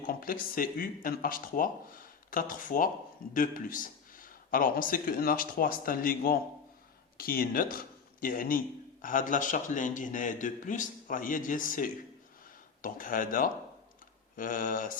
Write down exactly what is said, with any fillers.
complexe, c'est U N H trois quatre fois deux plus. Alors on sait que N H trois c'est un ligand qui est neutre, يعني هاد la charge اللي عندي هنا deux plus راهي ديال C U. Donc هذا